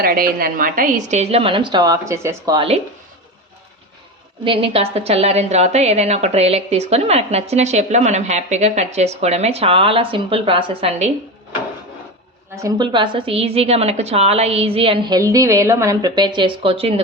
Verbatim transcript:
Ready అయిందనమాట. ఈ స్టేజ్లో మనం స్టవ్ ఆఫ్ చేసేసుకోవాలి. దీన్ని కాస్త చల్లారిన తర్వాత ఏదైనా ఒక ట్రేలోకి తీసుకొని మనకు నచ్చిన షేప్లో మనం హ్యాపీగా కట్ చేసుకోవడమే. చాలా సింపుల్ ప్రాసెస్ అండి. సింపుల్ ప్రాసెస్ ఈజీగా మనకు చాలా ఈజీ అండ్ హెల్దీ వేలో మనం ప్రిపేర్ చేసుకోవచ్చు.